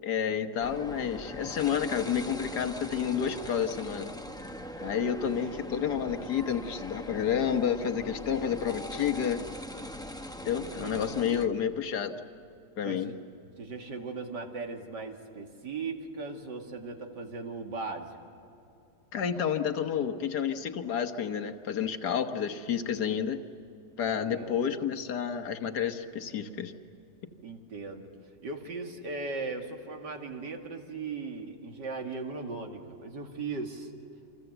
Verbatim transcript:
é, e tal, mas essa semana, cara, foi meio complicado porque eu tenho duas provas essa semana. Aí eu tô meio que todo enrolado aqui, tendo que estudar pra caramba, fazer questão, fazer prova antiga, entendeu? É um negócio meio, meio puxado pra Mas mim. você já chegou nas matérias mais específicas ou você ainda está fazendo o básico? Cara, então, eu ainda tô no que a gente chama de ciclo básico ainda, né? Fazendo os cálculos, as físicas ainda, pra depois começar as matérias específicas. Entendo. Eu fiz, é, eu sou formado em letras e engenharia agronômica, mas eu fiz